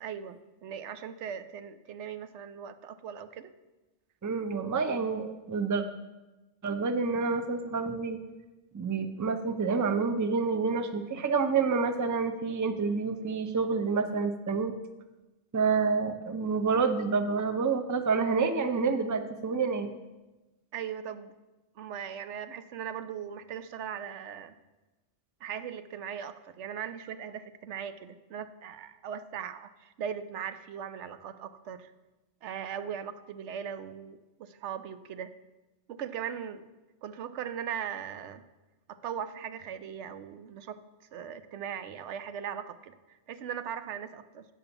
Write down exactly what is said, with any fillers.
ايوه، إن عشان ت... تن- تنامي مثلا وقت اطول او كده. امم والله يعني للدرجة دي ان انا مثلا صحابي بي مثلا تلاقيهم عاملين بيرن يرن عشان في حاجة مهمة، مثلا في انترفيو في شغل مثلا مستنيه. فما بردش بقى، بقول بقول خلاص انا هنام، يعني هنام دلوقتي سيبوني انام. ايوه. طب ما يعني انا بحس ان انا برضو محتاجه اشتغل على حياتي الاجتماعيه اكتر. يعني انا عندي شويه اهداف اجتماعيه كده، ان انا اوسع دايره معارفي واعمل علاقات اكتر، اقوي علاقتي بالعيله و- وصحابي وكده. ممكن كمان كنت بفكر ان انا اتطوع في حاجه خيريه او نشاط اجتماعي او اي حاجه ليها علاقه بكده، بحيث ان انا اتعرف على ناس اكتر.